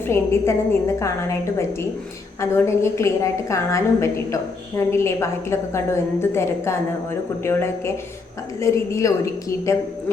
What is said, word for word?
ഫ്രണ്ടിൽ തന്നെ നിന്ന് കാണാനായിട്ട് പറ്റി. അതുകൊണ്ട് എനിക്ക് ക്ലിയർ ആയിട്ട് കാണാനും പറ്റി കേട്ടോ. കണ്ടില്ലേ ബാക്കിലൊക്കെ കണ്ടോ എന്ത് തിരക്കാണ്. ഓരോ കുട്ടികളെയൊക്കെ നല്ല രീതിയിൽ ഒരുക്കിയിട്ട്